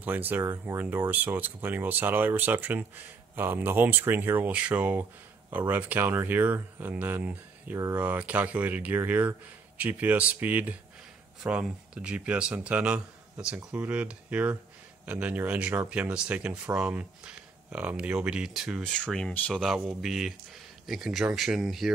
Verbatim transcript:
complaints there. We're indoors, so it's complaining about satellite reception. Um, the home screen here will show a rev counter here, and then your uh, calculated gear here, G P S speed from the G P S antenna that's included here, and then your engine R P M that's taken from um, the O B D two stream. So that will be in conjunction here.